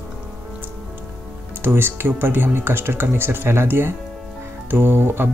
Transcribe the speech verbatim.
तो इसके ऊपर भी हमने कस्टर्ड का मिक्सचर फैला दिया है। तो अब